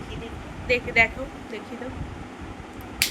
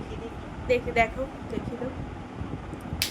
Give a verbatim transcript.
দেখে দেখো দেখি তো